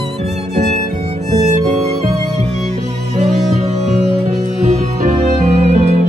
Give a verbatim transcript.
(no speech)